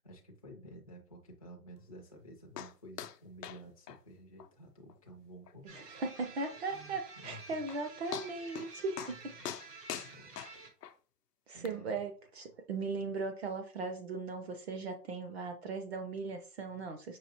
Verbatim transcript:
Acho que foi bem, né? Porque pelo menos dessa vez eu não fui humilhado, só fui rejeitado, o que é um bom começo. Exatamente. Você é, me lembrou aquela frase do não, você já tem, vá atrás da humilhação. Não, você